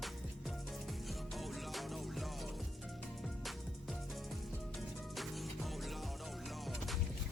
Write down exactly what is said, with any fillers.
(no speech)